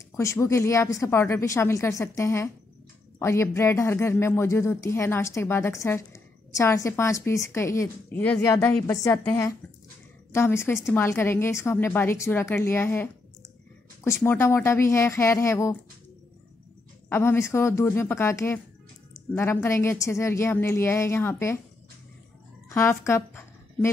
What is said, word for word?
खुशबू के लिए आप इसका पाउडर भी शामिल कर सकते हैं। और ये ब्रेड हर घर में मौजूद होती है। नाश्ते के बाद अक्सर चार से पाँच पीस का ये ये ज़्यादा ही बच जाते हैं, तो हम इसको इस्तेमाल करेंगे। इसको हमने बारीक चूरा कर लिया है, कुछ मोटा मोटा भी है, खैर है वो। अब हम इसको दूध में पका के नरम करेंगे अच्छे से। और ये हमने लिया है यहाँ पे हाफ कप